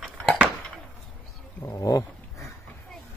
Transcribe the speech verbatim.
Oh.